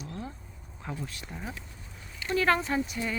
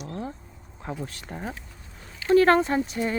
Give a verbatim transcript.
가봅시다. 훈이랑 산책.